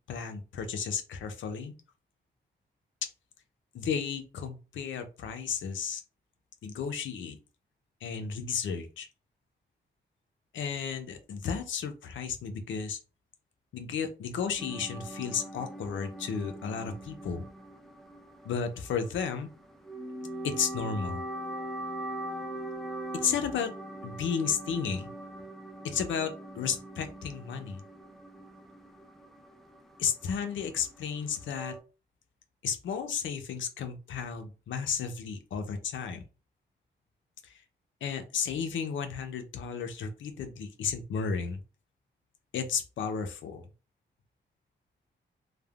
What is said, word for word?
plan purchases carefully. They compare prices, negotiate, and research. And that surprised me because neg- negotiation feels awkward to a lot of people. But for them, it's normal. It's not about being stingy, it's about respecting money. Stanley explains that small savings compound massively over time, and saving one hundred dollars repeatedly isn't boring, it's powerful.